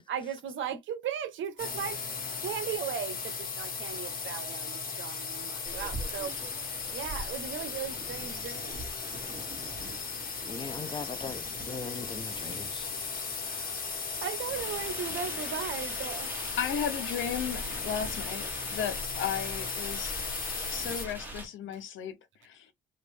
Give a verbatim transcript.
I just was like, you bitch, you took my candy away. Except it's not candy, it's Valium. It's strong throughout. So, yeah, it was a really, really strange journey. Yeah, I'm glad I don't remember my dreams. I don't know where to remember mine, though. I had a dream last night that I was so restless in my sleep